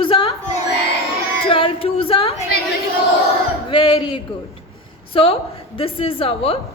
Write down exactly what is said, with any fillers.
twelve twos are? Very good. So this is our